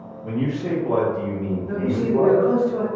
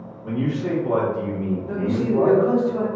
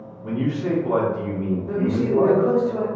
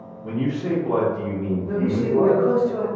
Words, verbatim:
When you say blood, do you mean No, you human see, blood? we're close to it.